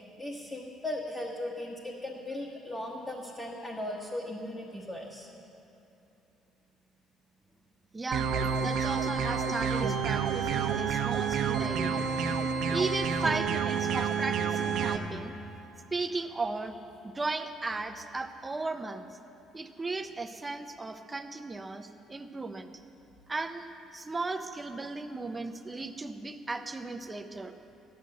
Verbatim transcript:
These simple health routines, it can build long-term strength and also immunity for us. Yeah, that's also I have started practicing a small skill I love. Even five minutes of practicing typing, speaking, or drawing adds up over months. It creates a sense of continuous improvement. And small skill building moments lead to big achievements later.